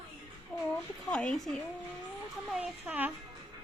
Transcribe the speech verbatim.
โอ้ไปขอเองสิโอ้ทำไมคะ